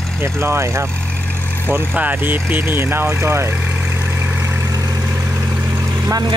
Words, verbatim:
เรียบร้อยครับฝนป่าดีปีนี้เน่าจ้อยมัน